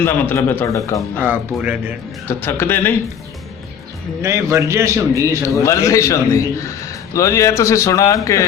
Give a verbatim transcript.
ਦਾ ਮਤਲਬ ਹੈ ਤੁਹਾਡਾ ਕੰਮ? ਹਾਂ, ਪੂਰਾ ਦਿਨ। ਤੇ ਥੱਕਦੇ ਨਹੀਂ? ਨਹੀਂ, ਵਰਜਿਸ਼ ਹੁੰਦੀ, ਵਰਜਿਸ਼ ਹੁੰਦੀ। ਲੋ ਜੀ, ਇਹ ਤੁਸੀਂ ਸੁਣਾ ਕਿ